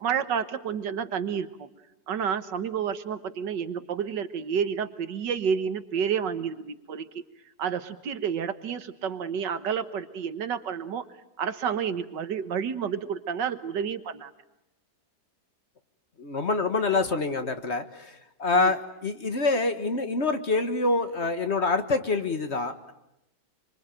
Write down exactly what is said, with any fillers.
மழை காலத்துல கொஞ்சம் தான் தண்ணி இருக்கும். ஆனா, சமீப வருஷமா பார்த்தீங்கன்னா, எங்க பகுதியில இருக்க ஏரி தான் பெரிய ஏரின்னு பேரே வாங்கியிருக்குது இப்போதைக்கு. அத சுத்தி இருக்க இடத்தையும் சுத்தம் பண்ணி, அகலப்படுத்தி என்னென்ன பண்ணணுமோ, அரசாங்கம் எங்களுக்கு வழி வழியும் வகுத்து குடுத்தாங்க. அதுக்கு உதவியும் பண்ணாங்க. ரொம்ப ரொம்ப நல்லா சொன்னீங்க அந்த இடத்துல. அ ம். இ இதுவே இன்னும் இன்னொரு கேள்வியும் அ என்னோட அடுத்த கேள்வி இதுதான்.